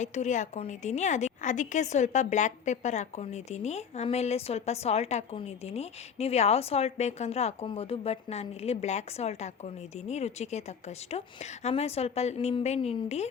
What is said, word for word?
ತುರಿ ಹಾಕ್ಕೊಂಡಿದ್ದೀನಿ. ಅದಕ್ಕೆ ಅದಕ್ಕೆ ಸ್ವಲ್ಪ ಬ್ಲ್ಯಾಕ್ ಪೆಪ್ಪರ್ ಹಾಕ್ಕೊಂಡಿದ್ದೀನಿ. ಆಮೇಲೆ ಸ್ವಲ್ಪ ಸಾಲ್ಟ್ ಹಾಕ್ಕೊಂಡಿದ್ದೀನಿ. ನೀವು ಯಾವ ಸಾಲ್ಟ್ ಬೇಕಂದ್ರೂ ಹಾಕ್ಕೊಬೋದು, ಬಟ್ ನಾನಿಲ್ಲಿ ಬ್ಲ್ಯಾಕ್ ಸಾಲ್ಟ್ ಹಾಕ್ಕೊಂಡಿದ್ದೀನಿ ರುಚಿಗೆ ತಕ್ಕಷ್ಟು. ಆಮೇಲೆ ಸ್ವಲ್ಪ ನಿಂಬೆ ಹಿಂಡಿ